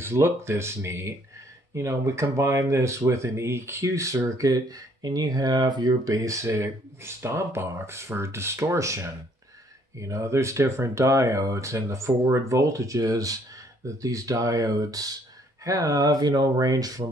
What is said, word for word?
look this neat. You know, we combine this with an E Q circuit and you have your basic stomp box for distortion. You know, there's different diodes, and the forward voltages that these diodes have, you know, range from